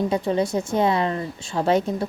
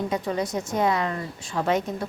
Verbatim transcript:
ট্রেনটা চলে এসেছে আর সবাই কিন্তু